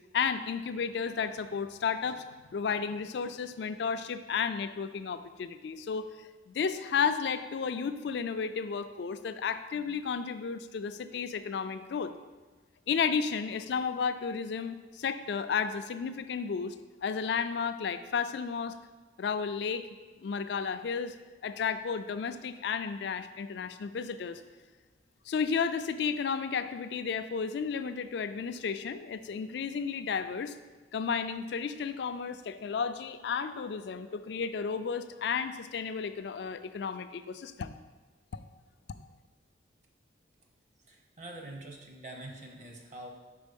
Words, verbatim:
and incubators that support startups, providing resources, mentorship, and networking opportunities. So, this has led to a youthful, innovative workforce that actively contributes to the city's economic growth. In addition, Islamabad tourism sector adds a significant boost as a landmark like Faisal Mosque, Rawal Lake, Margala Hills attract both domestic and interna- international visitors. So here the city economic activity therefore isn't limited to administration, it's increasingly diverse, combining traditional commerce, technology and tourism to create a robust and sustainable econo- uh, economic ecosystem. Another interesting dimension is how